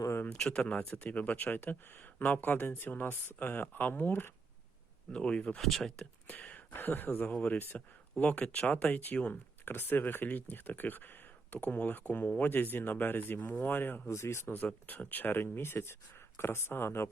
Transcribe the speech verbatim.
чотирнадцятий, вибачайте. На обкладинці у нас Амур, ой, вибачайте, заговорився, Локет Чата і Тюн. Красивих літніх таких, в такому легкому одязі, на березі моря, звісно, за червень місяць. Краса, а не